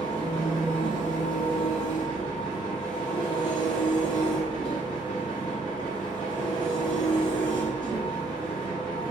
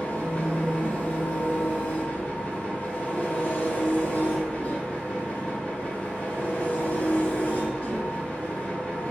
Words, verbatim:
(no speech)